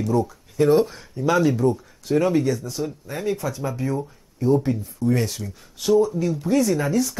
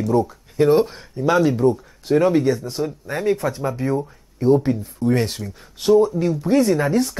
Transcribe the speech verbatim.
broke. You know, the man be broke. So you know, be getting so I make Fatima Bio he open women's wing. So the reason that this